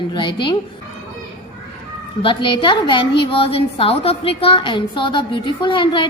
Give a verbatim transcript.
and writing. But later when he was in South Africa and saw the beautiful handwriting